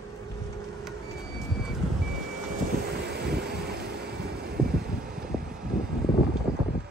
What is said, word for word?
(no speech)